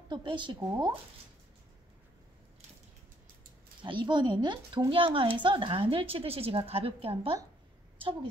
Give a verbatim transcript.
또 빼시고, 자, 이번에는 동양화에서 난을 치듯이 제가 가볍게 한번 쳐보겠습니다.